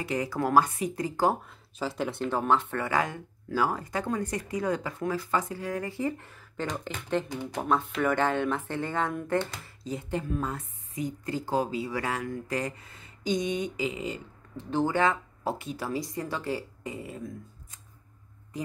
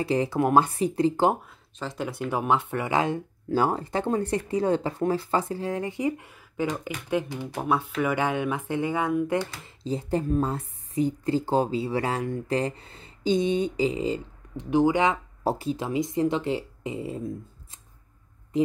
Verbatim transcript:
que es como más cítrico. Yo este lo siento más floral, ¿no? Está como en ese estilo de perfumes fáciles de elegir, pero este es un poco más floral, más elegante, y este es más cítrico, vibrante, y eh, dura poquito. A mí siento que eh,